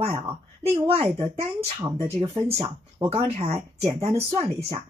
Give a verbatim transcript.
外啊，另外的单场的这个分享，我刚才简单的算了一下，